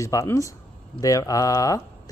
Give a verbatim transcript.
These buttons, there are